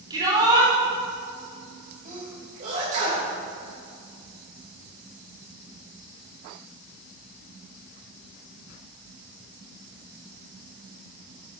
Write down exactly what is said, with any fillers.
Get on!